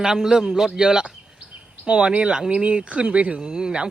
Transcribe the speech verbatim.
น้ำเริ่มลดเยอะละเมื่อวานนี้หลังนี้นี่ขึ้นไปถึงน้